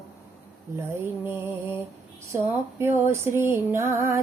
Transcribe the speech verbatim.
લઈને સોંપ્યો શ્રીનાથ